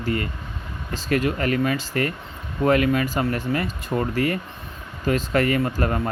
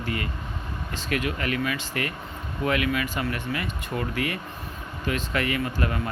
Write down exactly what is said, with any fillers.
दिए, इसके जो एलिमेंट्स थे वो एलिमेंट्स हमने इसमें छोड़ दिए। तो इसका ये मतलब है